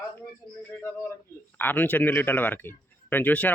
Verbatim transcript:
ఆరు నుంచి ఎనిమిది లీటర్ల వరకు ఫ్రెండ్స్ చూసారా